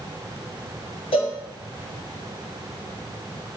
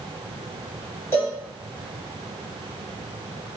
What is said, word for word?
(no speech)